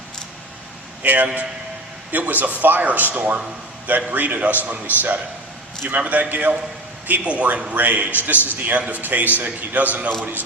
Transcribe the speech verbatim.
And it was a firestorm that greeted us when we said it. You remember that, Gail? People were enraged. This is the end of Kasich. He doesn't know what he's